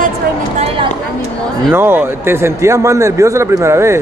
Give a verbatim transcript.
No, ¿te sentías más nervioso la primera vez?